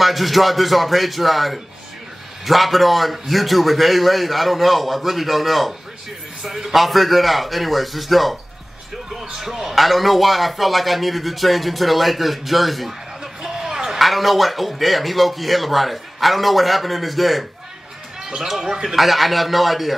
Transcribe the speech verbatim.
I just dropped this on Patreon and drop it on YouTube a day late. I don't know. I really don't know. I'll figure it out. Anyways, let's go. I don't know why I felt like I needed to change into the Lakers jersey. I don't know what. Oh, damn. He low-key hit LeBron. I don't know what happened in this game. I, I have no idea.